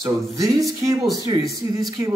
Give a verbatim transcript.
So these cables here, you see these cables